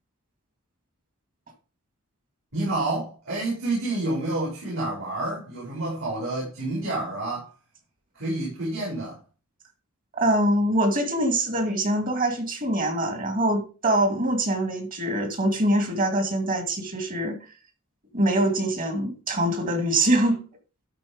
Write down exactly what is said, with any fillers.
你好，哎，最近有没有去哪儿玩儿？有什么好的景点儿啊，可以推荐的？嗯，我最近的一次的旅行都还是去年了，然后到目前为止，从去年暑假到现在，其实是没有进行长途的旅行。